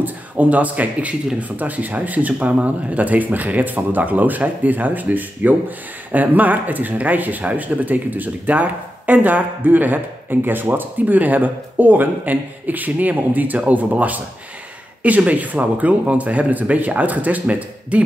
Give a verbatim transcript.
Omdat, kijk, ik zit hier in een fantastisch huis sinds een paar maanden. Dat heeft me gered van de dakloosheid, dit huis. Dus, joh. Uh, maar het is een rijtjeshuis. Dat betekent dus dat ik daar en daar buren heb. En guess what? Die buren hebben oren. En ik geneer me om die te overbelasten. Is een beetje flauwekul, want we hebben het een beetje uitgetest met die